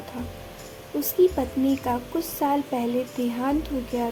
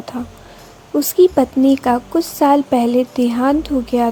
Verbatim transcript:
था। उसकी पत्नी का कुछ साल पहले देहांत हो गया